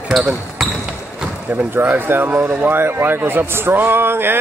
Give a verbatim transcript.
Kevin. Kevin drives down low to Wyatt. Wyatt goes up strong and